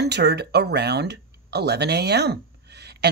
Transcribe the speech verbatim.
entered around eleven a m